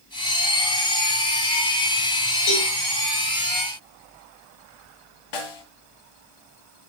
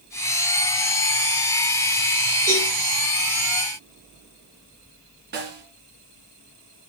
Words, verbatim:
(no speech)